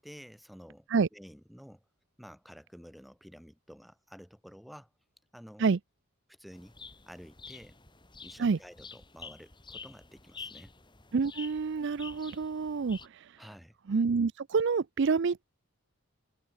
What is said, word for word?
で、そのはい。メインの、まあ、カラクムルのピラミッドがあるところは、あの、はい。普通に歩いて、一緒はい。にガイドと回ることができますね。うーん、なるほど。うはい。ーん、そこのピラミ